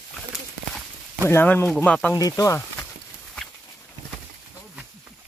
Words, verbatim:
Kailangan mong gumapang dito ah.